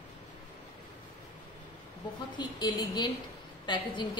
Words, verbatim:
बहुत ही elegant packaging के